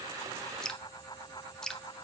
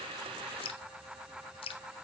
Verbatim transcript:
(no speech)